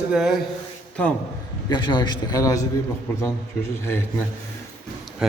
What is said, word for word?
də tam yaşayışlı ərazidir. Bax buradan görürsünüz həyətinə